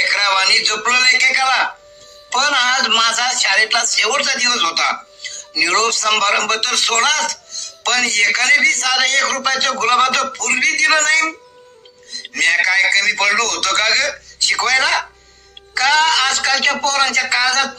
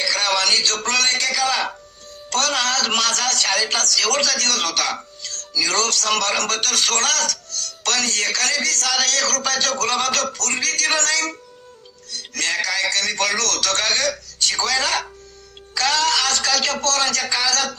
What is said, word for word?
लेकरावानी जपलं लेखेकाला. पण आज माझा शाळेतला शेवटचा दिवस होता. निरोप समारंभ तर सोडाच, पण एकाने बी साधा एक रुपयाचं गुलाबाचं फुल बी दिलं नाही. मी काय कमी पडलो होतो का ग शिकवायला? का आजकालच्या पोरांच्या काळजात